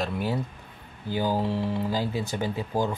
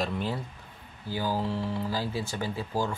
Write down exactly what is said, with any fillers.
yung nineteen seventy-four